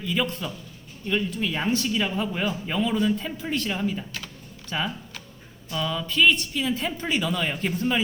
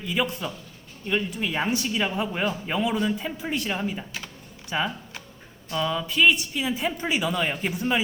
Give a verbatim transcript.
이력서, 이걸 일종의 양식이라고 하고요. 영어로는 템플릿이라고 합니다. 자, 어, 피에이치피는 템플릿 언어예요. 그게 무슨 말인지